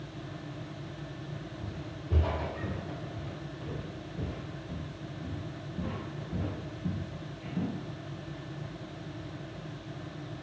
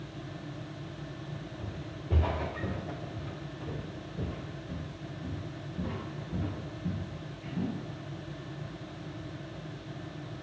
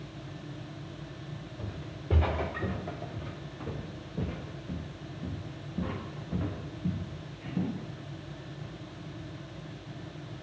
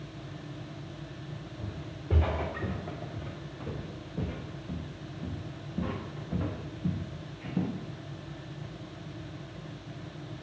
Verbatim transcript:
(no speech)